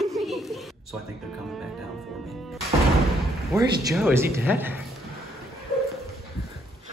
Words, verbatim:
So I think they're coming back down for me. Where's Joe? Is he dead?